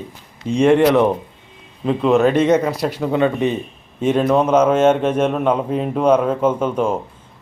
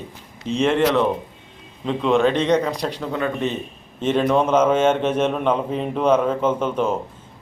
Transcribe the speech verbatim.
ఈ ఏరియాలో మీకు రెడీగా కన్స్ట్రక్షన్కి ఉన్నటువంటి ఈ రెండు వందల అరవై ఆరు గజాలు నలభై ఇంటూ అరవై కొలతలతో